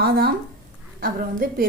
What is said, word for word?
பாதாம் அப்புறம் வந்து